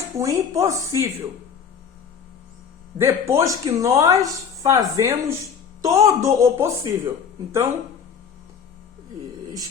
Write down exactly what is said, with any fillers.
o impossível. Depois que nós fazemos todo o possível. Então,